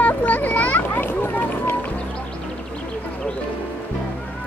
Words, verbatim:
On va voir là.